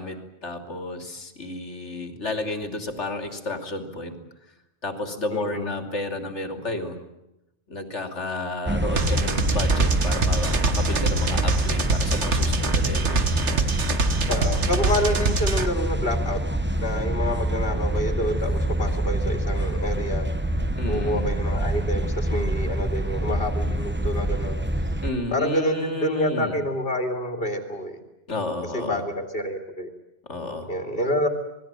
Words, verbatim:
Gamit tapos ilalagay niyo dun sa parang extraction point. Tapos the more Mm. na pera na meron kayo, nagkakaroon kayo ng budget para ma makabili ka ng mga upgrade para sa mga susunod na level. Oo, kamukha lang din siya nung laro na Blackout, na yung mga magnanakaw kayo doon tapos papasok kayo sa isang area, kukuha Mm. kayo ng mga items tas may ano din, may humahabol din dito na gano'n. Parang gano'n dun yata Mm. kinukuha yung repo, eh. Kasi Oo, bago oo. lang si repo, eh. Oo. Yun, nilala